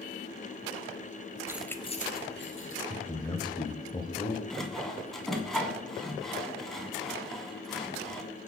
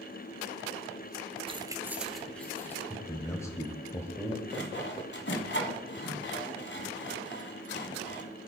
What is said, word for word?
Merci.